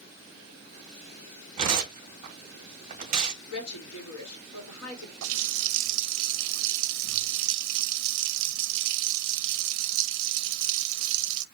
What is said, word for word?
Wretched gibberish, but the height of...